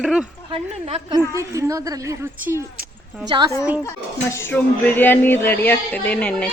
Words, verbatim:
ಹಣ್ಣನ್ನ ಕದ್ದು ತಿನ್ನೋದ್ರಲ್ಲಿ ರುಚಿ ಜಾಸ್ತಿ. ಮಶ್ರೂಮ್ ಬಿರಿಯಾನಿ ರೆಡಿ ಆಗ್ತದೆ. ನೆನ್ನೆ